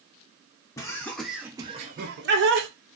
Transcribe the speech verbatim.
(no speech)